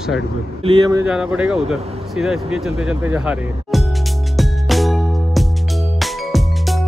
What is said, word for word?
Side में, इसलिए मुझे जाना पड़ेगा उधर सीधा, इसलिए चलते चलते जा रहे हैं।